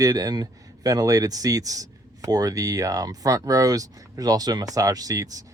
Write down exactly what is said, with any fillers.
and ventilated seats for the um, front rows. There's also massage seats